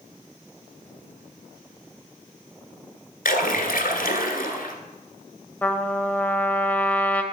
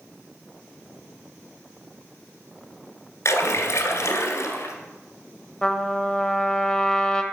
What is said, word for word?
(no speech)